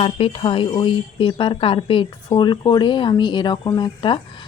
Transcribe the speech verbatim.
carpet হয় ওই paper carpet fold করে আমি এরকম একটা